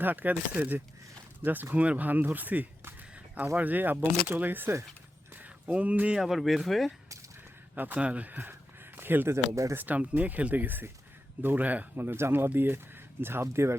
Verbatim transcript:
ধাটকা দিচ্ছে যে জাস্ট ঘুমের ভান ধরছি, আবার যে আব্বাম্মু চলে গেছে অমনি আবার বের হয়ে আপনার খেলতে যাও, ব্যাট স্টাম্প নিয়ে খেলতে গেছি দৌড়ায়, মানে জানলা দিয়ে ঝাঁপ দিয়ে